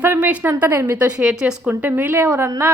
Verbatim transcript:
information అంతా నేను మీతో షేర్ చేసుకుంటే మీలో ఎవరన్నా